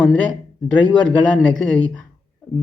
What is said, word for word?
ಅಂದರೆ ಡ್ರೈವರ್ಗಳ ನೆಗ